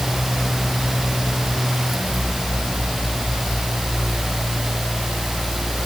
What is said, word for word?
(no speech)